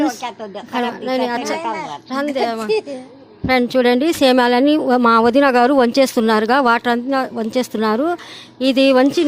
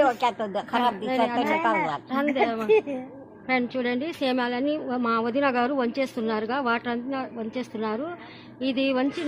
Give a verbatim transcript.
Friend చూడండి, సేమ్యాలని మా వదిన గారు వంచేస్తున్నారుగా, వాటర్ అంతా వంచేస్తున్నారు. ఇది వంచి